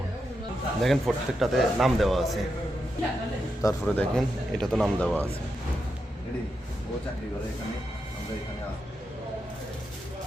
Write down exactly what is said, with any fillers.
দেখেন প্রত্যেকটাতে নাম দেওয়া আছে, তারপরে দেখেন এটা তো নাম দেওয়া আছে। ও চাকরি করে এখানে, আমরা এখানে